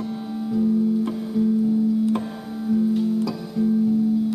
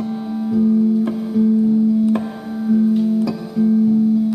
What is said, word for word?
(no speech)